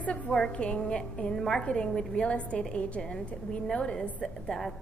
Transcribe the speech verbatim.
Of working in marketing with real estate agent, we noticed that